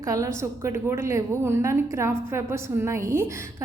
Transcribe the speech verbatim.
Colours ఒక్కటి కూడా లేవు. ఉండడానికి క్రాఫ్ట్ పేపర్స్ ఉన్నాయి.